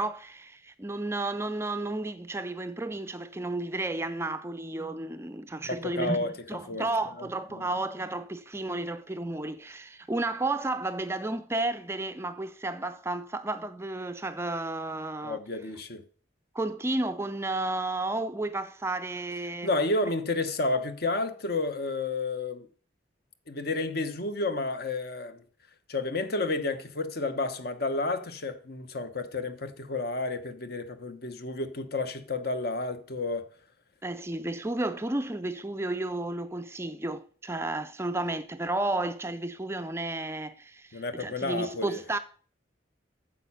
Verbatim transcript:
non, non, non vi, cioè vivo in provincia perché non vivrei a Napoli, io cioè, ho scelto di prendere tro- troppo, troppo caotica, troppi stimoli, troppi rumori. Una cosa, vabbè, da non perdere, ma questa è abbastanza, va- va- cioè, va- Ovvia, dici. continuo con, eh, o vuoi No, passare, io mi interessava più che altro eh, vedere il Vesuvio, ma eh, cioè, ovviamente lo vedi anche forse dal basso, ma dall'alto c'è non so, un quartiere in particolare per vedere proprio il Vesuvio, tutta la città dall'alto. eh sì, il Vesuvio, tour sul Vesuvio io lo consiglio, cioè assolutamente, però il, cioè, il Vesuvio non è, Non è cioè proprio ti devi Napoli. spostare